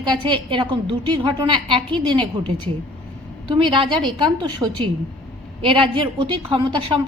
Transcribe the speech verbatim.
কাছে এরকম দুটি ঘটনা একই দিনে ঘটেছে। তুমি রাজার একান্ত সচিব, এ রাজ্যের অতি ক্ষমতা